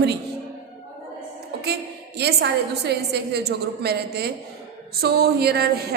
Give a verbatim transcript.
भ्री, okay, ये सारे दूसरे इंसेक्ट्स जो ग्रुप में रहते हैं. So here are